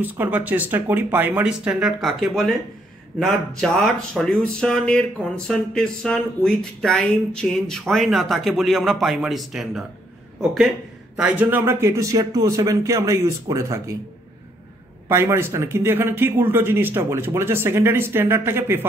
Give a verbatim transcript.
Use করবার চেষ্টা করি। প্রাইমারি স্ট্যান্ডার্ড কাকে বলে না, যার সলিউশনের কনসেন্ট্রেশন উইথ টাইম চেঞ্জ হয় না তাকে বলি আমরা প্রাইমারি স্ট্যান্ডার্ড। ওকে, তাই জন্য আমরা কে টু সি আর টু ও সেভেনকে আমরা ইউজ করে থাকি প্রাইমারি স্ট্যান্ডার্ড। কিন্তু এখানে ঠিক উল্টো জিনিসটা বলেছে, বলেছে সেকেন্ডারি স্ট্যান্ডার্ডটাকে প্রেফার